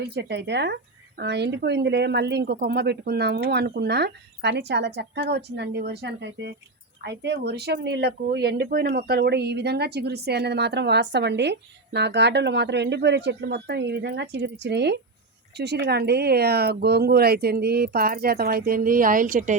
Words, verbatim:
చెట్టు అయితే ఎండిపోయిందిలే, మళ్ళీ ఇంకో కొమ్మ పెట్టుకుందాము అనుకున్నా, కానీ చాలా చక్కగా వచ్చిందండి వర్షానికైతే. అయితే వర్షం నీళ్లకు ఎండిపోయిన మొక్కలు కూడా ఈ విధంగా చిగురిస్తాయి అనేది మాత్రం వాస్తవం అండి. నా గార్డెన్లో మాత్రం ఎండిపోయిన చెట్లు మొత్తం ఈ విధంగా చిగురిచ్చినాయి. చూసిరుగా అండి, గోంగూర అయితేంది, పారిజాతం అయితేంది, ఆయిల్ చెట్టు